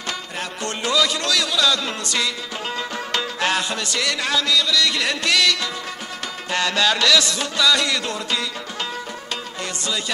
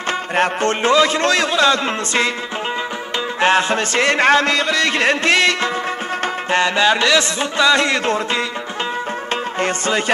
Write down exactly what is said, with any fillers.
راكلو شنو يغرب نسي خمسين عام يغرق لنتي أمر نس زطاه دورتي